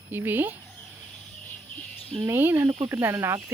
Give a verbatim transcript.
ఇవి నేను అనుకుంటున్నాను, నాకు